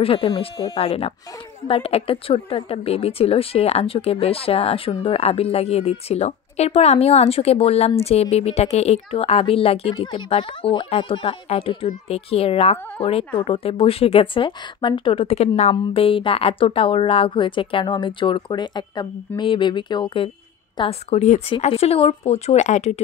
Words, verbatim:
ওর সাথে মিশতে পারে না। বাট একটা ছোট্ট একটা বেবি ছিল, সে আঞ্জুকে বেশ সুন্দর আবির লাগিয়ে দিচ্ছিল। এরপর আমিও আঞ্জুকে বললাম যে বেবিটাকে একটু আবির লাগিয়ে দিতে, বাট ও এতটা অ্যাটিটিউড দেখিয়ে রাগ করে টোটোতে বসে গেছে, মানে টোটো থেকে নামবেই না, এতটা ওর রাগ হয়েছে কেন আমি জোর করে একটা মেয়ে বেবিকে ওকে টাচ করিয়েছি। অ্যাকচুয়ালি ওর প্রচুর অ্যাটিটিউড